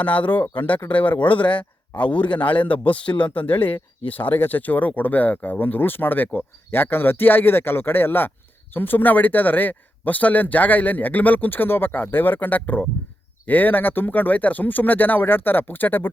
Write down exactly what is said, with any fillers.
ನಾನಾದರೂ ಕಂಡಕ್ಟರ್ ಡ್ರೈವರ್ಗೆ ಹೊಡೆದ್ರೆ ಆ ಊರಿಗೆ ನಾಳೆಯಿಂದ ಬಸ್ ಇಲ್ಲ ಅಂತಂದೇಳಿ ಈ ಸಾರಿಗೆ ಸಚಿವರು ಕೊಡಬೇಕು, ಒಂದು ರೂಲ್ಸ್ ಮಾಡಬೇಕು. ಯಾಕಂದ್ರೆ ಅತಿಯಾಗಿದೆ ಕೆಲವು ಕಡೆ ಎಲ್ಲ ಸುಮ್ಮ ಸುಮ್ಮನೆ ಹೊಡಿತಾ ಇದ್ದಾರೆ. ಬಸ್ಸಲ್ಲೇನು ಜಾಗ ಇಲ್ಲೇನು ಹೆಗ್ಲ ಮೇಲೆ ಕುಂಚ್ಕೊಂಡು ಹೋಗ್ಬೇಕಾ ಡ್ರೈವರ್ ಕಂಡಕ್ಟ್ರು? ಏನಂಗೆ ತುಂಬ್ಕೊಂಡು ಹೋಯ್ತಾರೆ, ಸುಮ್ಮ ಸುಮ್ಮನೆ ಜನ ಓಡಾಡ್ತಾರೆ ಪುಕ್ಚಟೆ ಬಿಟ್ಟು.